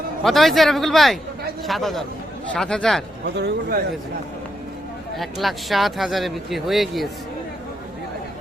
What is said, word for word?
কত হয়েছে রফিকুল ভাই? সাত হাজার। সাত হাজার এক লাখ সাত হাজারে বিক্রি হয়ে গিয়েছে।